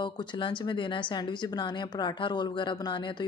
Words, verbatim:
कुछ लंच में देना है, सैंडविच बनाने हैं, पराठा रोल वगैरह बनाने हैं, तो